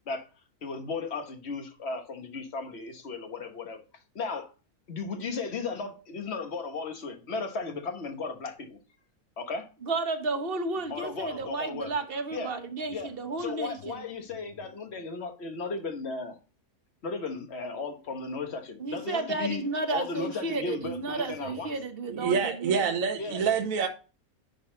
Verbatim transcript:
that he was born as a Jewish uh, from the Jewish family, Israel or whatever, whatever. Now, do, would you say these are not this is not a God of all Israel? Matter of fact, it's becoming a God of black people. Okay. God of the whole world, just say the white, black, everybody, yeah. nation, yeah. the whole so nation. So why, why are you saying that Mundeng is not is not even uh, not even uh, all from the North section? He Doesn't said that he's not associated. He's not associated with all. Yeah, yeah. Let yeah. let me.